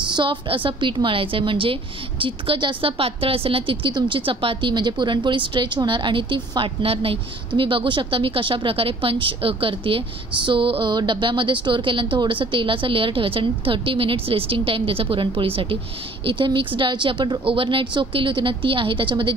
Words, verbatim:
Soft असं पीठ मळायचं आहे, म्हणजे जितकं जास्त पातळ असेल ना तितकी तुमची चपाती म्हणजे पुरणपोळी स्ट्रेच होणार आणि ती फाटणार नाही। तुम्ही बघू शकता मी कशा प्रकारे पंच करते। सो डब्यामध्ये स्टोर केल्यानंतर थोडंसं तेलाचं लेअर ठेवायचं आणि थर्टी मिनिट्स रेस्टिंग टाईम द्यायचा पुरणपोळीसाठी। इथे मिक्स डाळची आपण ओव्हरनाईट सोक केली होती ना ती आहे, त्याच्यामध्ये